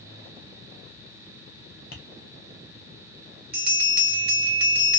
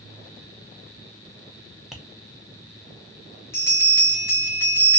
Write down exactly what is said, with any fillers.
(no speech)